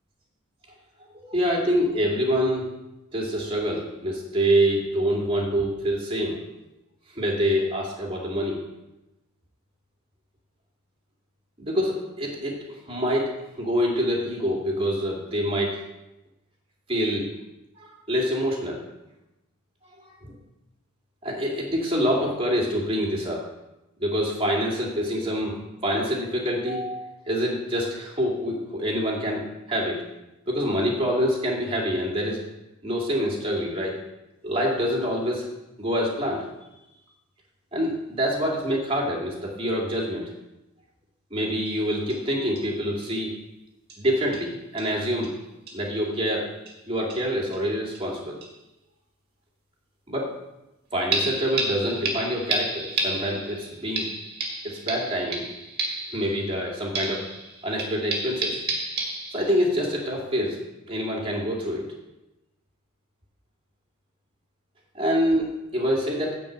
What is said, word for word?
Yeah, I think everyone feels the struggle. Means they don't want to feel same when they ask about the money because it it might go into their ego because uh, they might feel less emotional, and it, it takes a lot of courage to bring this up because financial facing some financial difficulty isn't just who, who who anyone can have it because money problems can be heavy and there is no shame in struggling, right? Life doesn't always go as planned, and that's what it makes harder is the fear of judgment. Maybe you will keep thinking people will see differently and assume that you care you are careless or irresponsible. But financial trouble doesn't define your character. Sometimes it's being it's bad timing, maybe the some kind of unexpected expenses. So I think it's just a tough phase. Anyone can go through it. And if I say that